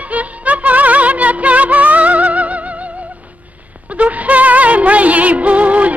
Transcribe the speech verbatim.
Что память о вас в душе моей будет.